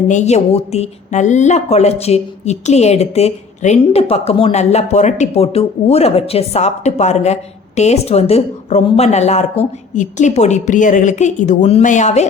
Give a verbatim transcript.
நெய்யை ஊற்றி நல்லா குழச்சி இட்லியை எடுத்து ரெண்டு பக்கமும் நல்லா புரட்டி போட்டு ஊற வச்சு சாப்பிட்டு பாருங்கள். டேஸ்ட் வந்து ரொம்ப நல்லாயிருக்கும். இட்லி பொடி பிரியர்களுக்கு இது உண்மையாகவே